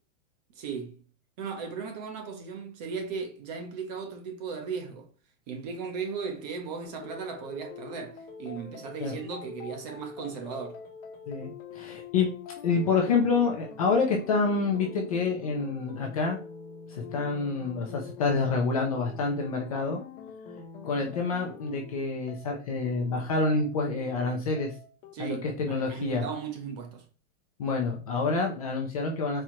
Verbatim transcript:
Sí. No, no, el problema de tomar una posición sería que ya implica otro tipo de riesgo. Implica un riesgo de que vos esa plata la podrías perder. Y me empezaste Claro, diciendo que querías ser más conservador. sí. Y, y, por ejemplo, eh, ahora que están, viste que en acá se están, o sea, se está desregulando bastante el mercado con el tema de que sa- eh, bajaron impue- eh, aranceles a lo que es Sí, han, han tecnología. quitado muchos impuestos. Bueno, ahora anunciaron que van a